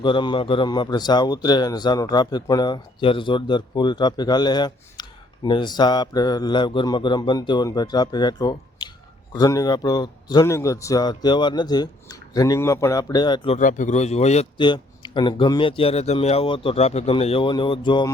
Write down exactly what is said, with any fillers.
ગરમમાં ગરમ આપણે ચા ઉતરે અને ચાનો ટ્રાફિક પણ અત્યારે જોરદાર ફૂલ ટ્રાફિક હાલે છે ને ચા આપણે લાઈવ ગરમા ગરમ બનતી હોય ને ભાઈ ટ્રાફિક એટલો રનિંગ આપણો રનિંગ જ છે, આ તહેવાર નથી. રનિંગમાં પણ આપણે આટલો ટ્રાફિક રોજ હોય જ તે, અને ગમે ત્યારે તમે આવો તો ટ્રાફિક તમને એવો ને એવો જ જોવા